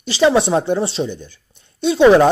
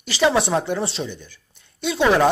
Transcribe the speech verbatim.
İşlem basamaklarımız şöyledir. İlk olarak